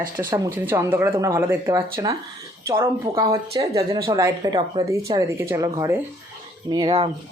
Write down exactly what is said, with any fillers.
গ্যাসটা সব মুছে নিচ্ছে, অন্ধকারে তোমরা ভালো দেখতে পাচ্ছ না, চরম পোকা হচ্ছে, যার জন্য সব লাইট ফাইট অফ করে দিয়েছে। আর এদিকে চলো ঘরে মেয়েরা